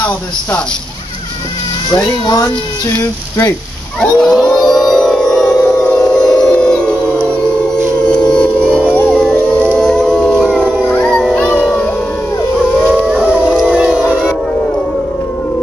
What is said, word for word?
Now this time. Ready? One, two, three. Oh!